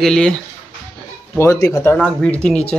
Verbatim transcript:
के लिए बहुत ही खतरनाक भीड़ थी नीचे।